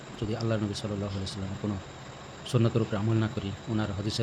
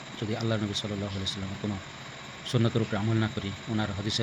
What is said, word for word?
যদি আল্লাহ নবী সাল্লাল্লাহু আলাইহি ওয়াসাল্লামের কোনো সুন্নতের উপরে আমল না করি, ওনার হাদিসের